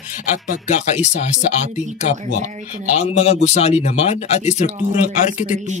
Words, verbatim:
at pagkakaisa sa ating kapwa. Ang mga gusali naman at istrukturang arkitektura